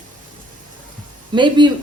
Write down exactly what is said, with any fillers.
Maybe